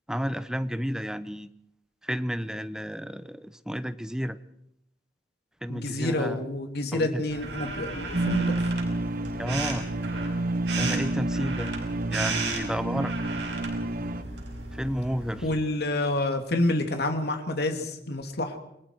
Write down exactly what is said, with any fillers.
عمل افلام جميله يعني. فيلم ال ال اسمه ايه ده، الجزيره. فيلم الجزيره الجزيرة ده وجزيرة قوي جدا. اتنين، أنا ب- فيلم تحفة. اه، لا لا، ايه التمثيل ده يعني، ده ابهرك. فيلم مبهر. والفيلم اللي كان عامله مع أحمد عز، المصلحة.